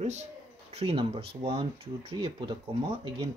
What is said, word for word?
three numbers one two three, I put a comma, again